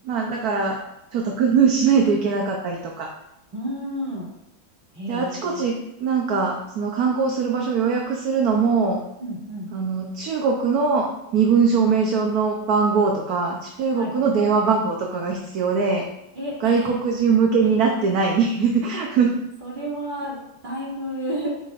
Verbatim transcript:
まあだからちょっと工夫しないといけなかったりとか。うん。で、あちこちなんかその観光する場所を予約するのも、うんうん、あの中国の身分証明書の番号とか中国の電話番号とかが必要で、はい、外国人向けになってない。それはだいぶ